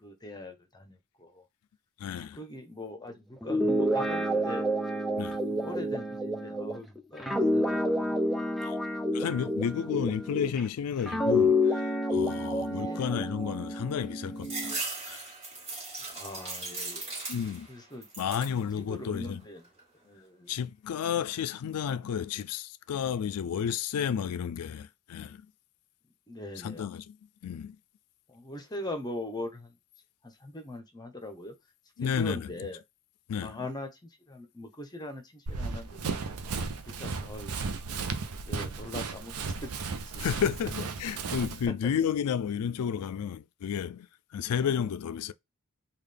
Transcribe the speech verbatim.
그 대학을 다녔고 네. 거기 뭐 아직 물가가 높았는데 오래된 요새 미, 미국은 인플레이션이 심해가지고 어, 물가나 이런 거는 상당히 비쌀 겁니다. 아, 예. 음, 많이 오르고 또 이제 예. 집값이 상당할 거예요. 집값 이제 월세 막 이런 게 예. 네, 상당하죠. 음. 월세가 뭐 월 한 한 삼백만 원쯤 하더라고요. 네네네. 네. 방 하나 침실 하나 뭐 거실 하나 침실 하나 비싸서 놀라서 아무것도 그 뉴욕이나 뭐 이런 쪽으로 가면 그게 한 세 배 정도 더 비싸요.